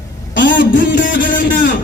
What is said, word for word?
ಆ ಗುಂಡಾಗಳನ್ನ